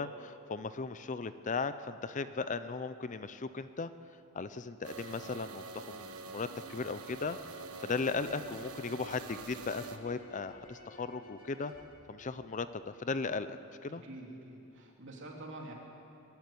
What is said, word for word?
فهُم فيهم الشغل بتاعك، فأنت خايف بقى إن هُم ممكن يمشّوك أنت، على أساس أنت قديم مثلًا وبتاخد مرتب كبير أو كده، فده اللي قلقك وممكن يجيبوا حد جديد بقى فهو يبقى حديث تخرُّج وكده، فمش هياخد المرتب ده، فده اللي قلقك مش كده؟ أكيد، بس أنا طبعًا يعني